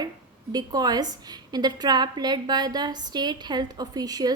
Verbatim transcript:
decoys in the trap led by the state health officials